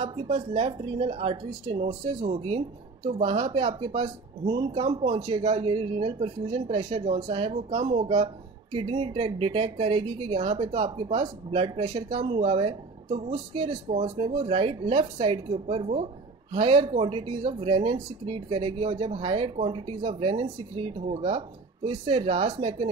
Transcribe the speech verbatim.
आपके पास left renal artery stenosis होगी तो वहाँ पे आपके पास खून कम पहुँचेगा, ये रीनल परफ्यूजन प्रेशर जौन सा है वो कम होगा। किडनी डिटेक्ट करेगी कि यहाँ पे तो आपके पास ब्लड प्रेशर कम हुआ है, तो उसके रिस्पॉन्स में वो राइट लेफ़्ट साइड के ऊपर वो higher quantities of rennin secrete करेगी, और जब higher quantities of rennin secrete होगा तो इससे रास मैकेनिज्म